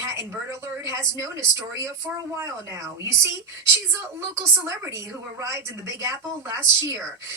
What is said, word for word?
Manhattan Bird Alert has known Astoria for a while now. You see, she's a local celebrity who arrived in the Big Apple last year.